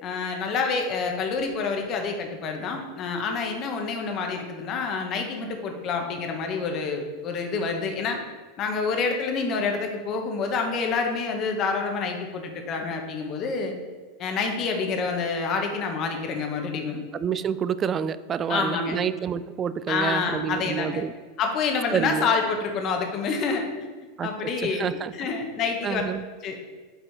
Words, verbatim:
அ நல்லாவே அ கல்லூரி போற வரைக்கும் அதே கட்டுப்பாடு தான். அ ஆனா என்ன ஒண்ணே ஒண்ணு மாறி இருக்குதுன்னா, நைட்டி மட்டும் போட்டுக்கலாம் அப்படிங்கிற மாரி ஒரு ஒரு இது வருது. ஏன்னா, நாங்க ஒரு இடத்துலேருந்து இன்னொரு இடத்துக்கு போகும்போது, அங்க எல்லாருமே வந்து தாராளமா நைட்டி போட்டுட்டு இருக்காங்க அப்படிங்கும்போது, அ நைட்டி அப்படிங்கிற அந்த ஆடைக்கு நான் மாறிக்கிறேங்க மறுபடியும். பர்மிஷன் குடுக்குறாங்க. பரவால்ல. ஆமாங்க. நைட்ல மட்டும் ஆ போட்டுக்கங்க அப்படிங்கிற அதேதாங்க. மாதிரி. அப்போ என்ன பண்றேன்னா, சரிங்க. சால் போட்டுருக்கணும் அதுக்குமே. அப்படி அச்சச்சோ! நைட்டி அஹ. வந்துருச்சு.